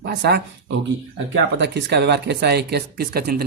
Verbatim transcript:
भाषा होगी। अब क्या पता किसका व्यवहार कैसा है, किस किसका चिंतन